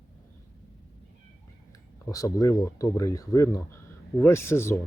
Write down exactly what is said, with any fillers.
Особливо добре їх видно увесь сезон.